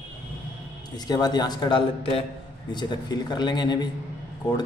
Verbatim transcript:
इसके बाद यहाँ का डाल लेते हैं, नीचे तक फिल कर लेंगे इन्हें भी कोड